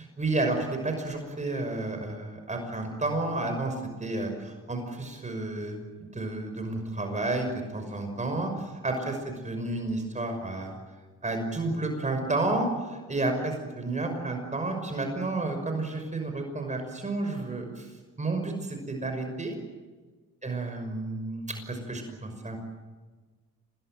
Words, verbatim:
Oui, alors je l'ai pas toujours fait, heu, à plein temps. Avant, c'était, heu, en plus, heu, de de mon travail de temps en temps. Après, c'est devenu une histoire à à double plein temps et après c'est devenu à plein temps. Puis maintenant, heu, comme j'ai fait une reconversion, je veux mon but c'était d'arrêter, hem, parce que je commençais à